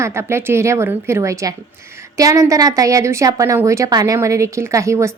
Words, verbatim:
हात आपल्या चेहऱ्यावरून फिरवायचे आहे. त्यानंतर आता या दिवशी आपण अंघोळीच्या पाण्यामध्ये देखील काही वस्तू